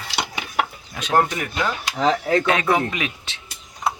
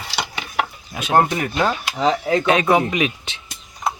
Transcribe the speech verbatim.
Complete না? হ্যাঁ এই কমপ্লিট।